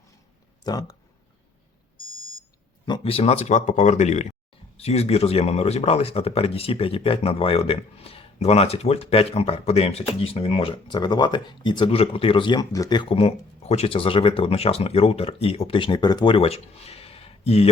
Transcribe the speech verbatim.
Так. Ну, вісімнадцять ватт по Power Delivery. З ю ес бі роз'ємами розібрались, а тепер ді сі п'ять і п'ять на два і один. дванадцять вольт, п'ять ампер. Подивимося, чи дійсно він може це видавати. І це дуже крутий роз'єм для тих, кому хочеться заживити одночасно і роутер, і оптичний перетворювач. І